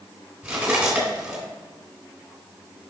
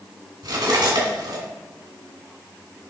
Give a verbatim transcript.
(no speech)